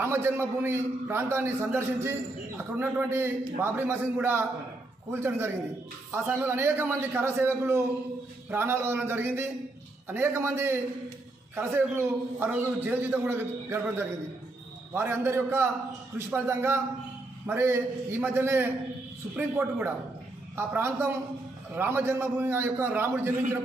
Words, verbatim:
రామ జన్మభూమి ప్రాంతాన్ని సందర్శించి అక్కడ ఉన్నటువంటి బాబ్రీ మసీద్ కూడా కూల్చడం జరిగింది. ఆ సమయంలో అనేక మంది కర సేవకులు ప్రాణాలు వదలడం జరిగింది. అనేక మంది కర సేవకులు ఆ రోజు జైలు జీవితం కూడా గడపడం జరిగింది. వారి అందరి యొక్క కృషి ఫలితంగా మరి ఈ మధ్యనే సుప్రీంకోర్టు కూడా ఆ ప్రాంతం రామ జన్మభూమి యొక్క రాముడు జన్మించిన